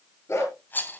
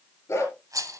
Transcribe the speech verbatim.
(no speech)